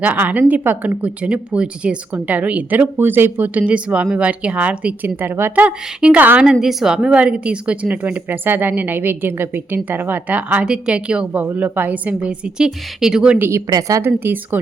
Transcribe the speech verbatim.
ఆనంది పక్కన కూర్చొని పూజ చేసుకుంటారు. ఇద్దరు పూజ అయిపోతుంది. స్వామివారికి హారతి ఇచ్చిన తర్వాత ఇంకా ఆనంది స్వామివారికి తీసుకొచ్చినటువంటి ప్రసాదాన్ని నైవేద్యంగా పెట్టిన తర్వాత ఆదిత్యకి ఒక బౌల్లో పాయసం వేసిచ్చి, ఇదిగోండి ఈ ప్రసాదం తీసుకోండి,